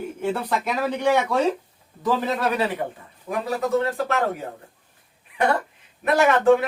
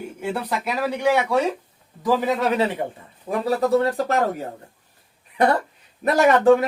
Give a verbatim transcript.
एकदम सेकंड में निकलेगा कोई, दो मिनट में भी नहीं निकलता। वो हमको लगता दो मिनट से पार हो गया होगा। नहीं लगा दो मिनट